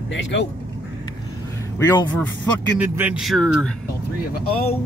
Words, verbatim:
Let's go. We go for fucking adventure. All three of us. Oh.